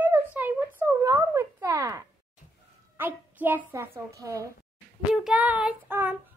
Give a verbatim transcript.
What's so wrong with that? I guess that's okay. You guys, um,